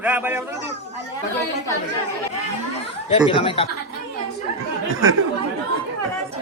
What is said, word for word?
Nah, bayar tu. Eh, bila main kap.